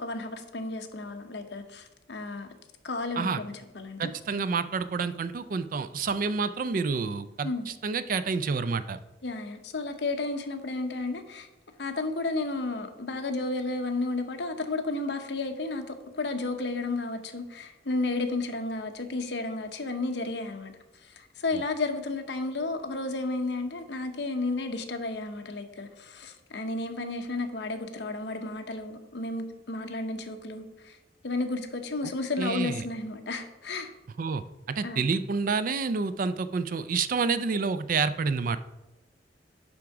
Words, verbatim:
ఒక one hour spend చేసుకునేవాళ్ళం. Like ఆహ్, కాల్ ఆహా! రూపంలో చెప్పాలంటే. ఖచ్చితంగా మాట్లాడుకోవడానికంటూ కొంత సమయం మాత్రం మీరు హ్మ్. ఖచ్చితంగా కేటాయించేవారుమాట. యాహ్! యాహ్! సో, అలా కేటాయించినప్పుడు ఏంటి అంటే, అతను కూడా నేను బాగా జోవియల్‌గా ఇవన్నీ ఉండిపాటు అతను కూడా కొంచెం బాగా ఫ్రీ అయిపోయి నాతో కూడా జోకులేయడం గావచ్చు, నన్ను ఏడిపించడం గావచ్చు, టీజ్ చేయడం గావచ్చు, ఇవన్నీ జరిగాయనమాట. సో, ఇలా జరుగుతున్న టైంలో ఒకరోజు ఏమైంది అంటే, నాకే నేనే డిస్టర్బ్ అయ్యా అనమాట. లైక్ ఆహ్, నేనేం పని చేసినా నాకు వాడే గుర్తు రావడం, వాడి మాటలు, మేము మాట్లాడిన జోకులు ఇవన్నీ గుర్తుకొచ్చి ముసుముసు ఓకే. నవ్వులొస్తున్నాయనమాట. ఓహ్! అంటే ఆ! తెలియకుండానే నువ్వు తనతో కొంచెం ఇష్టం అనేది నీలో ఒకటి ఏర్పడింది మాట.